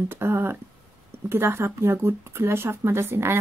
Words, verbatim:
und äh, gedacht habe, ja gut, vielleicht schafft man das in einer